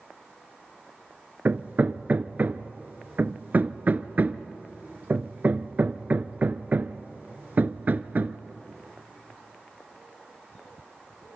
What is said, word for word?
(no speech)